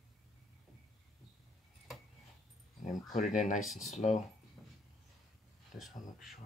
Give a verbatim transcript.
And then put it in nice and slow. This one looks short.